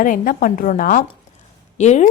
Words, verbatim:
என்ன பண்ணுறோன்னா எழு